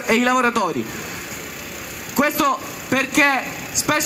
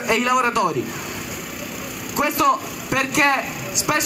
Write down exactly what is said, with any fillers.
e i lavoratori. Questo perché spesso